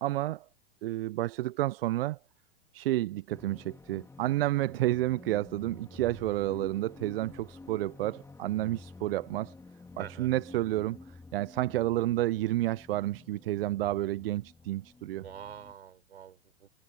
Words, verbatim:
Ama, ııı, başladıktan sonra şey dikkatimi çekti. Annem ve teyzemi kıyasladım. iki yaş var aralarında. Teyzem çok spor yapar. Annem hiç spor yapmaz. He Bak şunu he. net söylüyorum. Yani sanki aralarında yirmi yaş varmış gibi teyzem daha böyle genç, dinç duruyor. Wow, wow! Bu bu